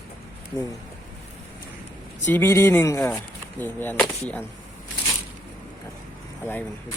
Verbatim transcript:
หนึ่ง ซี บี ดี หนึ่งเออนี่เป็นอันสี่อันอะไรมัน